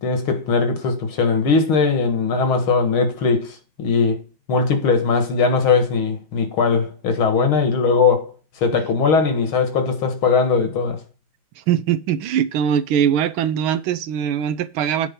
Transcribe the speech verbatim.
tienes que tener tu suscripción en Disney, en Amazon, Netflix y múltiples más. Ya no sabes ni, ni cuál es la buena y luego se te acumulan y ni sabes cuánto estás pagando de todas. Como que igual cuando antes, eh, antes pagaba